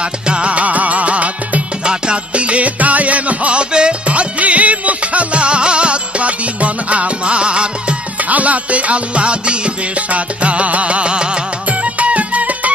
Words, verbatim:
জাকাত জাকাত দিলে কায়েম হবে আদি মুসালাত বাদী মন আমার সালাতে আল্লাহ দিবে সাকাত।